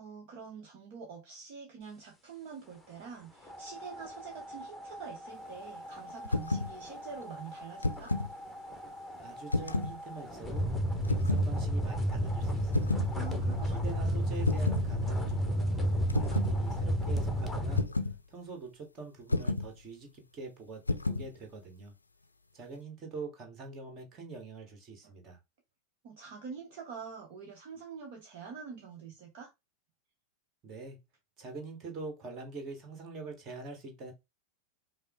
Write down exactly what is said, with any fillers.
어 그런 정보 없이 그냥 작품만 볼 때랑 시대나 소재 같은 힌트가 있을 때 감상 방식이 실제로 많이 달라질까? 아주 짧은 힌트만 있어도 감상 방식이 많이 달라질 수 있어. 시대나 소재에 대한 감상 정보는 미리 새롭게 해석하거나 평소 놓쳤던 부분을 더 주의 깊게 보고, 보게 되거든요. 작은 힌트도 감상 경험에 큰 영향을 줄 수 있습니다. 어, 작은 힌트가 오히려 상상력을 제한하는 경우도 있을까? 네, 작은 힌트도 관람객의 상상력을 제한할 수 있다,